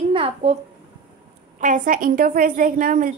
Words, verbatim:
में आपको ऐसा इंटरफेस देखने में मिलता